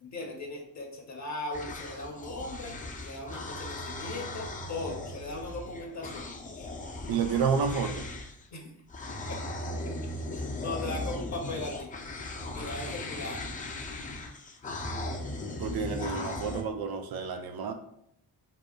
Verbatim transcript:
¿Entiendes? Tiene, te, se, te da un, se te da un nombre, se le da una fecha de nacimiento, todo, se le da una documentación. Y le tiran una foto. No, te da como un papel a ti. Mira, es popular. Tú tienes que tener una foto para conocer el animal.